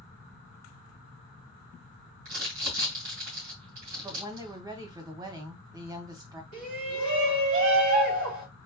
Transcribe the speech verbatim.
But when they were ready for the wedding, the youngest bride